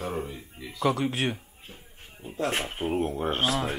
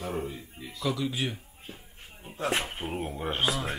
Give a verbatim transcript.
Второй есть. Как и где? Вот так, в другом гараже стоит.